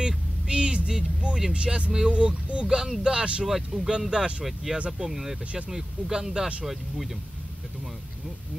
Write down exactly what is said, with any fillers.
Их пиздить будем. Сейчас мы его угандашивать, угандашивать. Я запомнил это. Сейчас мы их угандашивать будем. Я думаю, ну...